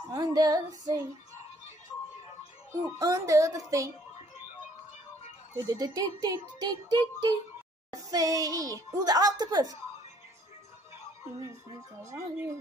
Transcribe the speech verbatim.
Under the sea. Ooh, under the sea. Sea. Ooh, the octopus.